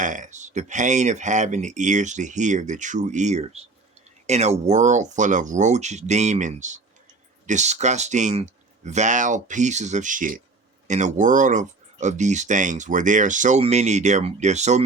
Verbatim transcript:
past, the pain of having the ears to hear the true ears. In a world full of roach demons, disgusting, vile pieces of shit. In a world of, of these things where there are so many, there, there's so many